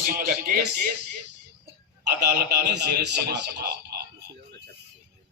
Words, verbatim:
सिख का केस अदालत में ज़ेर समाअत था।